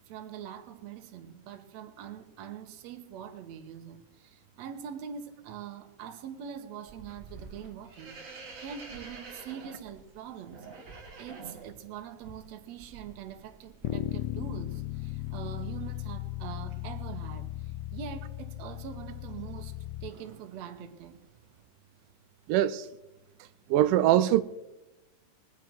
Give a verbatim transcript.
from the lack of medicine, but from un- unsafe water we're using. And something is uh, as simple as washing hands with the clean water can prevent serious health problems. It's it's one of the most efficient and effective protective tools uh, humans have uh, ever had. Yet it's also one of the most taken for granted thing. Yes, water also